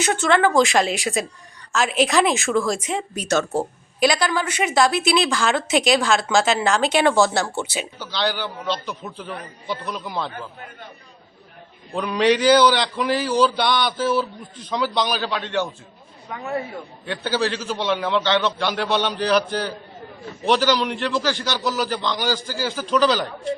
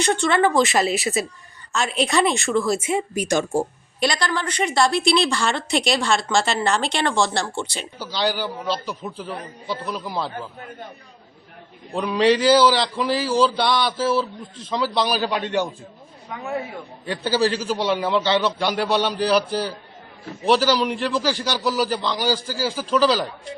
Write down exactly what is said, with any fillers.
উনিশশো চুরানব্বই সালে এসেছেন, আর এখানেই শুরু হয়েছে বিতর্ক। এলাকার মানুষের দাবি, তিনি ভারত থেকে ভারত মাতার নামে কেন বদনাম করছেন। গায়ের রক্ত ফুটছে, কতক্ষণ ওকে মারবো, ওর মেয়ে ওর এখনই ওর যা আছে ওর গোষ্ঠী সমেত বাংলাদেশে পাঠিয়ে দেওয়া উচিত। এর থেকে বেশি কিছু বলার নেই। আমার গায়ের রক্ত জানতে পারলাম যে হচ্ছে ও যেটা নিজের মুখে স্বীকার করলো যে বাংলাদেশ থেকে এসে ছোটবেলায়